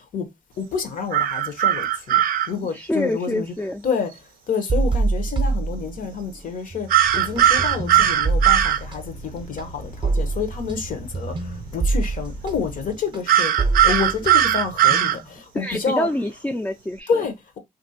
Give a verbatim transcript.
我我不想让我的孩子受委屈，如果这个如果是是对对，所以我感觉现在很多年轻人他们其实是已经知道了自己没有办法给孩子提供比较好的条件，所以他们选择不去生。那么我觉得这个是我觉得这个是非常合理的，我比较比较理性的。其实对